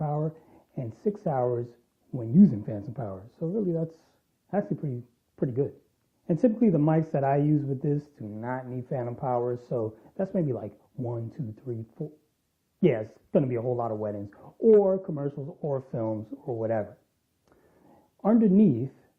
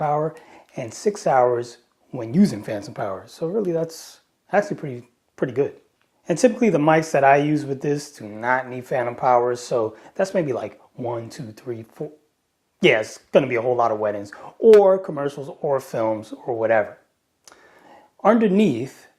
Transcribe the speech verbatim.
power and six hours when using phantom power. So really that's actually pretty pretty good. And typically the mics that I use with this do not need phantom power, so that's maybe like one, two, three, four. Yeah, it's going to be a whole lot of weddings or commercials or films or whatever. Underneath,